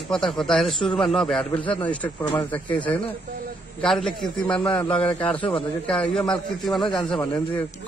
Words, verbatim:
पत्ता खोज्दाखेरि सुरुमा न भ्याट बिल छ न स्टक प्रमाण त केही छैन। गाडीले कीर्तिमानमा लगेर काट्छु भन्दा यो माल कीर्तिमानमा जान्छ भन्ने